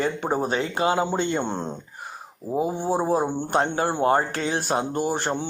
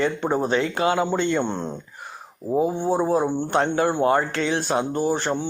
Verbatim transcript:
ஏற்படுவதை காண முடியும். ஒவ்வொருவரும் தங்கள் வாழ்க்கையில் சந்தோஷம்